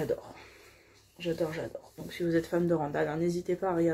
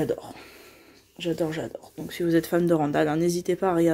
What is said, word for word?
J'adore. J'adore, j'adore. Donc si vous êtes fan de Randall, hein, n'hésitez pas à regarder.